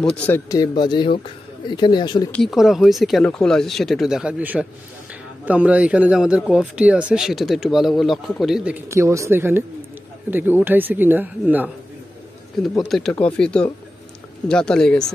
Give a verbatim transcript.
Both side tape বা যাই হোক, এখানে আসলে কি করা হয়েছে, কেন খোলা হয়েছে সেটা একটু দেখার বিষয়। তো আমরা এখানে যে আমাদের কফটি আছে সেটাতে একটু ভালো করে লক্ষ্য করি, দেখি কি অবস্থা এখানে, এটা কি উঠাইছে কিনা, না, কিন্তু প্রত্যেকটা কফি তো জাতা লেগেছে।